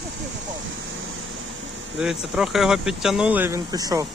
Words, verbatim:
Дивіться, трохи його підтягнули і він пішов.